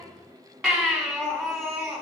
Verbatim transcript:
(no speech)